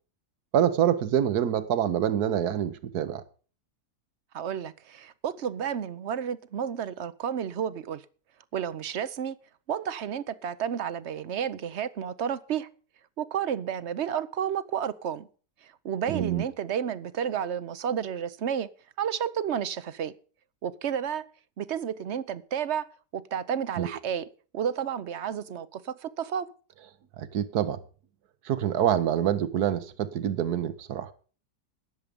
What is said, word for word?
فأنا أتصرّف إزاي من غير ما طبعًا ما أبان إن أنا يعني مش متابع؟ هاقول لك، اطلب بقى من المورد مصدر الأرقام اللي هو بيقولها، ولو مش رسمي وضح إن أنت بتعتمد على بيانات جهات معترف بيها، وقارن بقى ما بين أرقامك وأرقامه، وبين إن إمم. أنت دايما بترجع للمصادر الرسمية علشان تضمن الشفافية، وبكده بقى بتثبت إن أنت متابع وبتعتمد على إمم. حقائق، وده طبعا بيعزز موقفك في التفاوض. أكيد طبعًا. شكرًا أوي على المعلومات دي كلّها، أنا استفدت جدًا منِّك بصراحة.